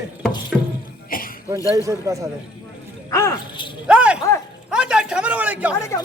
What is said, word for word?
கொஞ்சம் தயவு செய்து பேசாத. ஆ ஏய் ஆ கமர வளைக்கும்.